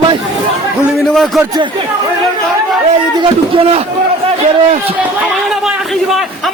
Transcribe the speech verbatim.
ভাই গুলি বিনিময় করছে, এদিকে ঢুকছে না।